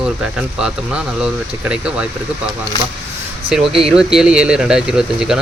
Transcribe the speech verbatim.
ஒரு பேட்டர்ன் பார்த்தோம்னா நல்ல ஒரு வெற்றி கிடைக்க வாய்ப்பு இருக்குது. பார்க்கலாம் நண்பா. சரி, ஓகே. இருபத்தி ஏழு ஏழு ரெண்டாயிரத்தி இருபத்தஞ்சுக்கான